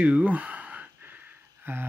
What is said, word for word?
to uh,